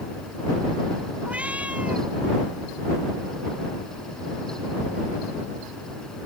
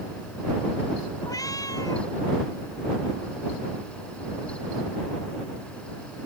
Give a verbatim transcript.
(no speech)